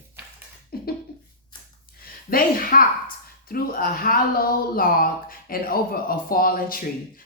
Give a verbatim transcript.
They hopped through a hollow log and over a fallen tree.